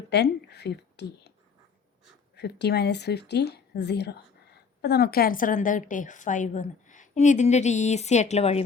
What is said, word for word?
Ten fifty fifty minus fifty zero. അപ്പോൾ നമുക്ക് answer എന്താ കിട്ടിയേ? ഫൈവ് എന്ന്. ഇനി ഇതിൻ്റെ ഒരു ഈസി ആയിട്ടുള്ള വഴി